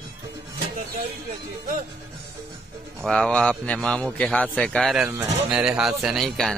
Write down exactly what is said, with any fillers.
वाह वाह, अपने मामू के हाथ से कायरन में, मेरे हाथ से नहीं कहना।